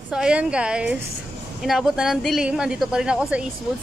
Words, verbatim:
So ayan guys, inabot na ng dilim. Andito pa rin ako sa Eastwood.